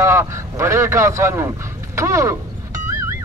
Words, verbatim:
ਬੜੇ ਕਾ ਸਾਨੂੰ